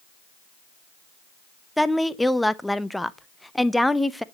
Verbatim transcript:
Suddenly, ill luck let him drop, and down he fell.